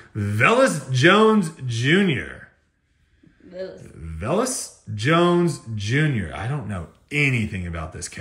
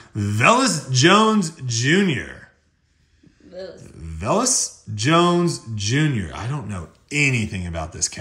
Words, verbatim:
Velus Jones Junior Velus Jones Junior I don't know anything about this cat.